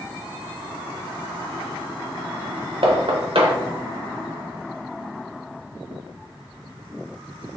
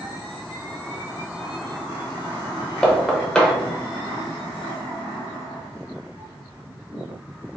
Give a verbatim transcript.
(no speech)